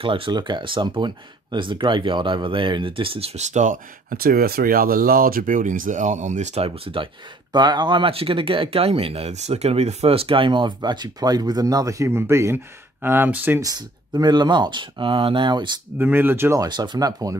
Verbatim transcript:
closer look at at some point. There's the graveyard over there in the distance for a start, and two or three other larger buildings that aren't on this table today. But I'm actually going to get a game in. This is going to be the first game I've actually played with another human being um, since the middle of March. Uh, now it's the middle of July, so from that point of view,